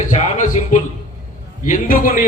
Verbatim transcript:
చాలా సింపుల్. ఎందుకు